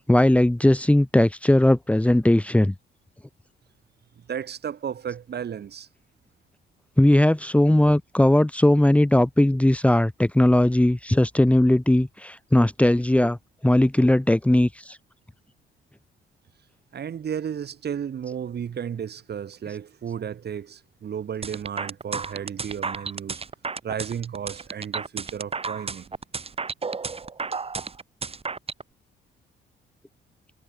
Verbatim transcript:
while adjusting texture or presentation. That's the perfect balance. We have so much covered so many topics. These are technology, sustainability, nostalgia, molecular techniques. And there is still more we can discuss, like food ethics, global demand for healthier menus, rising cost, and the future of dining.